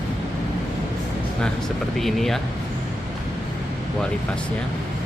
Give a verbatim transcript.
Nah, seperti ini ya kualitasnya.